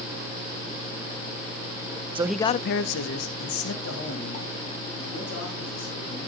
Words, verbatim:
So he got a pair of scissors and snipped a hole in the wall. He went off with his